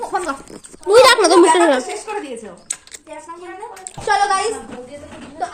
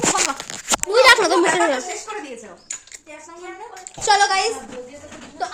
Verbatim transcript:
মুই রাখ না তো মুখে শেষ করে দিয়েছো। চলো গাইস।